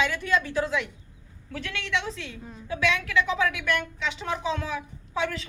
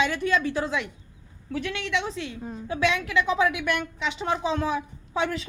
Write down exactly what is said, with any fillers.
বাইরে তুই ভিতরে যাই বুঝলি নাকি তা কইছি তো ব্যাংক এটা কোঅপারেটিভ ব্যাংক কাস্টমার কম হয়